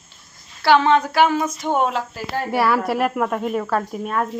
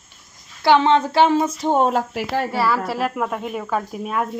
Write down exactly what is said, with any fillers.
का माझं कामच ठेवावं लागतंय काय. आमच्या लेटमाता व्हिडिओ काढते मी आज.